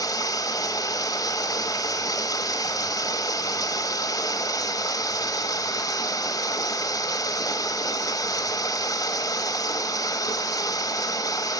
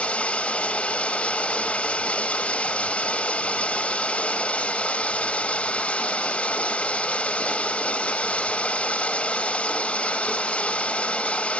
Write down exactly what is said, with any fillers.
(no speech)